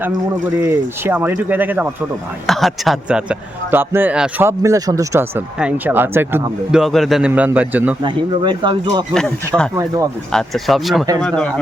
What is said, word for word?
আমি মনে করি সে আমার এটুকুই দেখে আমার ছোট ভাই। আচ্ছা আচ্ছা আচ্ছা, তো আপনি সব মিলে সন্তুষ্ট আছেন? হ্যাঁ ইনশাআল্লাহ। আচ্ছা একটু দোয়া করে দেন ইমরান ভাইয়ের জন্য। না ইমরান ভাই তো আমি দোয়া করি, সব সময় দোয়া করি। আচ্ছা সব সময়